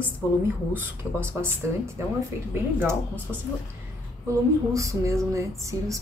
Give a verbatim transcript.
Esse volume russo, que eu gosto bastante, dá um efeito bem legal, como se fosse volume russo mesmo, né? Cílios